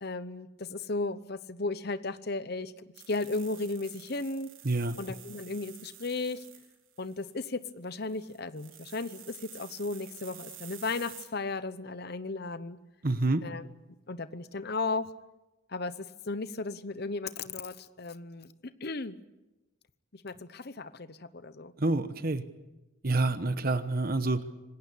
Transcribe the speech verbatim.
Ähm, das ist so was, wo ich halt dachte: „Ey, ich g ich gehe halt irgendwo regelmäßig hin Ja. und dann kommt man irgendwie ins Gespräch.“ Und das ist jetzt wahrscheinlich also, nicht wahrscheinlich, es ist jetzt auch so, nächste Woche ist dann 'ne Weihnachtsfeier, da sind alle eingeladen, Mhm. ähm, und da bin ich dann auch. Aber es ist jetzt noch nicht so, dass ich mit irgendjemand von dort, ähm, mich mal zum Kaffee verabredet habe oder so. Oh, okay. Ja, na klar, ne? Also